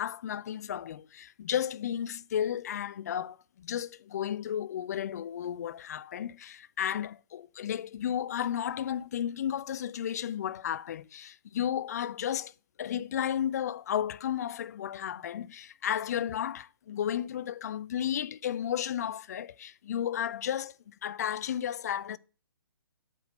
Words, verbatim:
ask nothing from you, just being still and uh, just going through over and over what happened. And like you are not even thinking of the situation what happened, you are just replying the outcome of it what happened, as you're not going through the complete emotion of it. You are just attaching your sadness